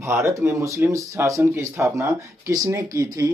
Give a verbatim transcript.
भारत में मुस्लिम शासन की स्थापना किसने की थी?